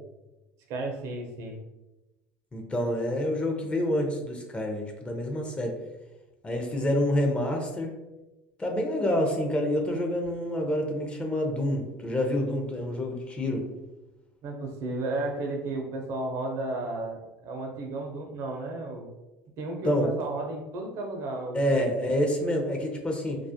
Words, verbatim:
Scar, sei, sei. Então, é o jogo que veio antes do Skyrim, tipo, da mesma série. Aí eles fizeram um remaster. Tá bem legal, assim, cara. E eu tô jogando um agora também que chama Doom. Tu já viu Doom? É um jogo de tiro. Não é possível. É aquele que o pessoal roda. É um antigão do. Não, né? O- Tem um que o Então, pessoal roda em todo que é lugar. O- é, é esse mesmo. É que, tipo assim,